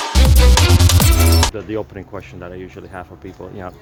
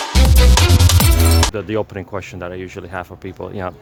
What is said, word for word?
The, the opening question that I usually have for people, you know,